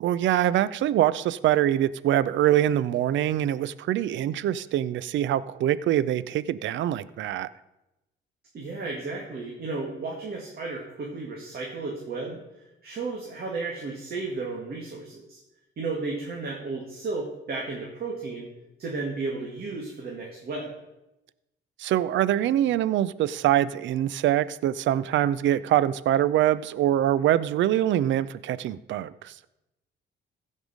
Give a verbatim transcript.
Well, yeah, I've actually watched the spider eat its web early in the morning, and it was pretty interesting to see how quickly they take it down like that. So, are there any animals besides insects that sometimes get caught in spider webs, or are webs really only meant for catching bugs?